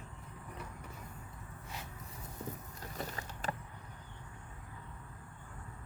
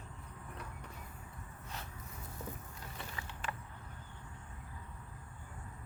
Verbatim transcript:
(no speech)